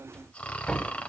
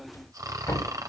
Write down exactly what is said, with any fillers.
(no speech)